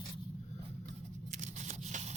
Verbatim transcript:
(no speech)